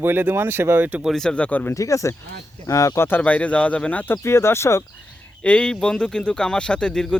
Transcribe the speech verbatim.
বলে দেবেন সেভাবে একটু পরিচর্যা করবেন, ঠিক আছে? কথার বাইরে যাওয়া যাবে না। তো প্রিয় দর্শক, এই বন্ধু কিন্তু আমার সাথে দীর্ঘ